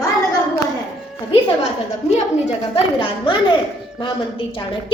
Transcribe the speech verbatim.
लगा हुआ है। सभी सभासद अपनी अपनी जगह पर विराजमान है। महामंत्री चाणक्य